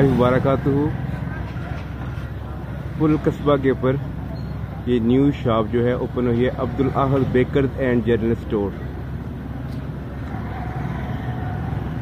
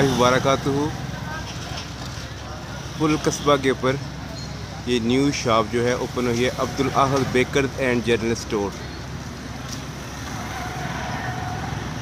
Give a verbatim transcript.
वबरकातुहू। Full कस्बा के ऊपर ये न्यू शॉप जो है ओपन हुई है, अब्दुल अहद बेकर एंड जनरल स्टोर।